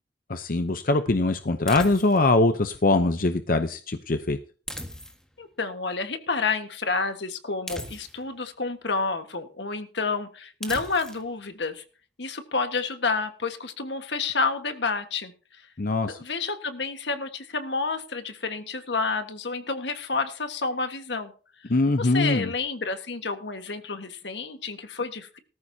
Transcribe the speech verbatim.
Assim, buscar opiniões contrárias ou há outras formas de evitar esse tipo de efeito? Então, olha, reparar em frases como estudos comprovam ou então não há dúvidas, isso pode ajudar, pois costumam fechar o debate. Nossa, Veja também se a notícia mostra diferentes lados ou então reforça só uma visão. Você uhum. lembra assim de algum exemplo recente em que foi difícil?